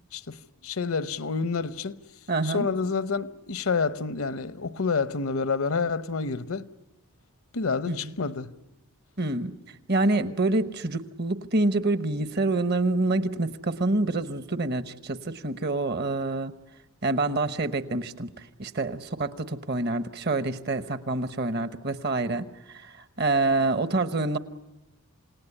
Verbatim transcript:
işte şeyler için, oyunlar için. Aha. Sonra da zaten iş hayatım yani okul hayatımla beraber hayatıma girdi. Bir daha da çıkmadı. Hmm. Yani böyle çocukluk deyince böyle bilgisayar oyunlarına gitmesi kafanın biraz üzdü beni açıkçası. Çünkü o e, yani ben daha şey beklemiştim. İşte sokakta top oynardık. Şöyle işte saklambaç oynardık vesaire. E, o tarz oyunlar